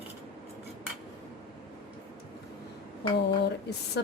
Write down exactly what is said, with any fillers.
और इस सब